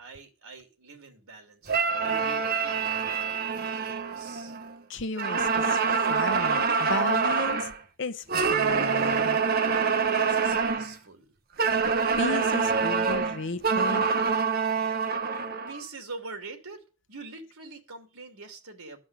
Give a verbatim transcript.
I I live in balance. I really Chaos is fun. Balance is peace. Peaceful. Peace is overrated. Peace is overrated. You literally complained yesterday